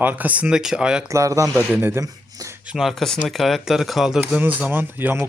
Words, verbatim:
Arkasındaki ayaklardan da denedim. Şimdi arkasındaki ayakları kaldırdığınız zaman yamuk